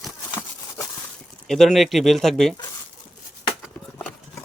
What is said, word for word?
এ ধরনের একটি বেল থাকবে।